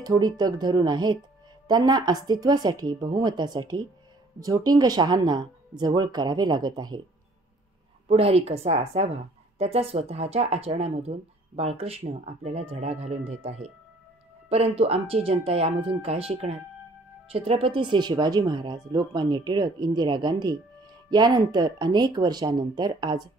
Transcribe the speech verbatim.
थोडी तग धरून आहेत त्यांना अस्तित्वासाठी, बहुमतासाठी झोटिंगशहांना जवळ करावे लागत आहे. पुढारी कसा असावा त्याचा स्वतःच्या आचरणामधून बाळकृष्ण आपल्याला धडा घालून देत आहे. परंतु आमची जनता यामधून काय शिकणार? छत्रपती श्री शिवाजी महाराज, लोकमान्य टिळक, इंदिरा गांधी यानंतर अनेक वर्षानंतर आज